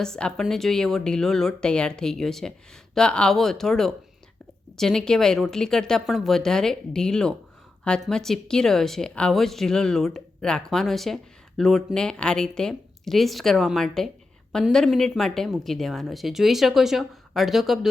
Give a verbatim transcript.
બસ આપણને જોઈએ એવો ઢીલો લોટ તૈયાર થઈ ગયો છે. તો આવો થોડો જેને કહેવાય રોટલી કરતાં પણ વધારે ઢીલો હાથમાં ચીપકી રહ્યો છે આવો જ ઢીલો લોટ રાખવાનો છે. લોટને આ રીતે રેસ્ટ કરવા માટે પંદર મિનિટ માટે મૂકી દેવાનો છે. જોઈ શકો છો અડધો કપ